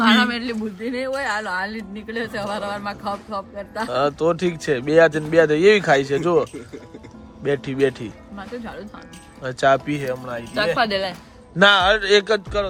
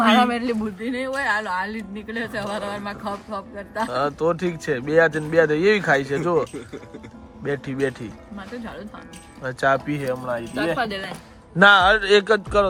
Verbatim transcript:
મારામાં એટલી બુદ્ધિ નહીં હોય. હાલો હાલી જ નીકળ્યો છે સવાર સવારમાં ખપ ખપ કરતા. હા તો ઠીક છે. બે હાથ ને બે હાથ એવી ખાય છે જો બેઠી બેઠી. માં તો ઝાડુ થાનું ચા પી હે હમણાં આવી ના એક જ કરો.